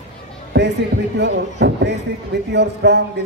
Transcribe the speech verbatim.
Place it with your, place it with your strong